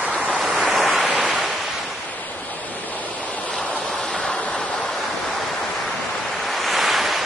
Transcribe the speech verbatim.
(no speech)